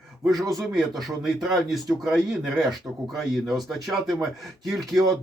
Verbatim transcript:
Ви ж розумієте, що нейтральність України, решток України, означатиме тільки одне.